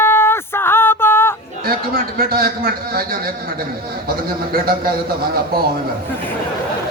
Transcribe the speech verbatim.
साहबा एक मिनट बेटा एक मिनट भाईजान एक मिनट में पता नहीं मैं बेटा कह देता भाई अब्बा हूं मैं